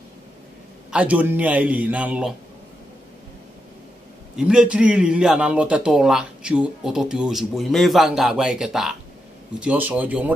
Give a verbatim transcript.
ajo nni aili na nlo immediately ili nli ana nlo teta ụla chi ụtụtụ ozugbo ime eva nga agwa iketa uti ọsọ ọjọọ